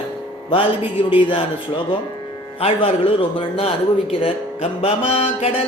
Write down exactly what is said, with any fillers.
வால்மீகியினுடையதான ஸ்லோகம். ஆழ்வார்களும் ரொம்ப நல்லா அனுபவிக்கிறார். கம்பமா கடல்